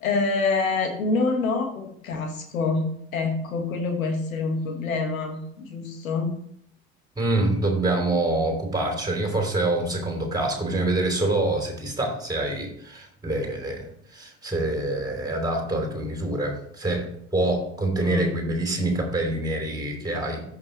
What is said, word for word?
Ehm, non ho un casco, ecco, quello può essere un problema, giusto? Mm, dobbiamo occuparcene. Io forse ho un secondo casco, bisogna vedere solo se ti sta, se hai le, le- se è adatto alle tue misure, se può contenere quei bellissimi capelli neri che hai.